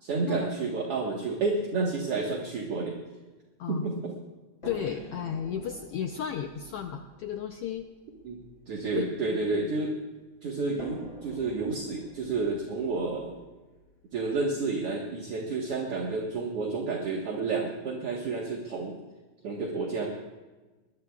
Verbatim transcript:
香港去过，澳门去过，哎，那其实还算去过的。哦，对，哎，也不是，也算也不算吧，这个东西。对对对对对，就就是有就是有史，就是从我就认识以来，以前就香港跟中国总感觉他们俩分开，虽然是同同一个国家，